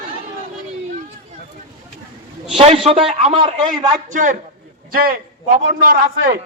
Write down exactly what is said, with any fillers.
সেই সাথে আমার এই রাজ্যের যে গভর্নর আছে